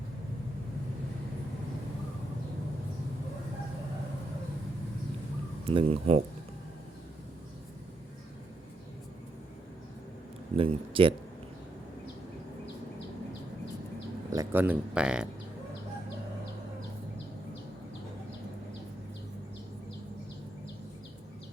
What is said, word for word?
หนึ่งหกหนึ่งเจ็ดและก็หนึ่งแปด